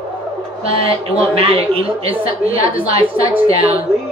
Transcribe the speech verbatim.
But it won't matter. It's, you got this last touchdown.